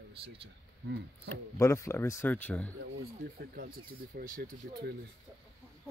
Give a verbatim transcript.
researcher. Hmm. So butterfly researcher. That was difficult to differentiate between